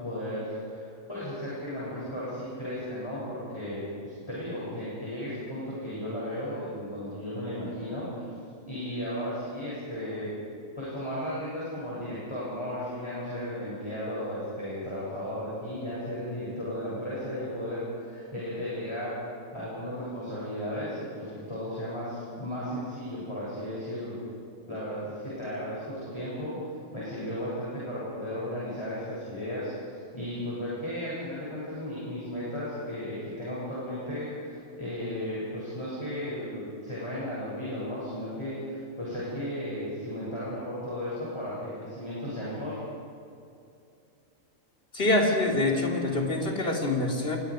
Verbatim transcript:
poder, pues, hacer que la música ahora sí crezca, ¿no? Porque, pues, te digo, que, que llegue ese punto que yo la veo, en donde yo me la imagino, y ahora sí, este, pues tomar las riendas como el director, ¿no? Ahora sí ya no ser el empleado, este, trabajador de aquí, ya ser el director de la empresa y poder eh, delegar algunas responsabilidades y pues que todo sea más, más sencillo, por así decirlo. La verdad es que te agradezco tu tiempo, me sirvió bastante para poder organizar estas ideas y pues ver que al final de cuentas mi- mis metas que, que tengo actualmente, eh, pues no es que se vayan al olvido, ¿no? Sino que pues hay que cimentar mejor todo esto para que el crecimiento sea mejor. Sí, así es. De hecho, mira, yo pienso que las inversiones